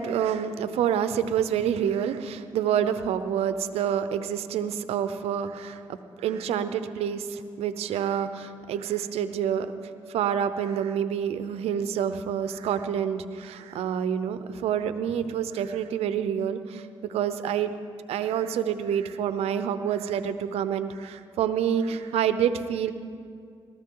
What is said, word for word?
Um, for us it was very real, the world of Hogwarts, the existence of uh, an enchanted place which uh, existed uh, far up in the maybe hills of uh, Scotland. Uh, you know, for me it was definitely very real, because I I also did wait for my Hogwarts letter to come, and for me I did feel